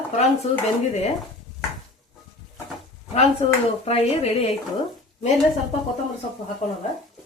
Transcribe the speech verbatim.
Prawns ಬೆಂದಿದೆ. Prawns fry ready ಆಯಿತು. ಮೇಲೆ ಸ್ವಲ್ಪ ಕೊತ್ತಂಬರಿ ಸೊಪ್ಪು ಹಾಕೊಳ್ಳೋಣ.